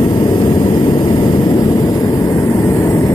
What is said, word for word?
(no speech)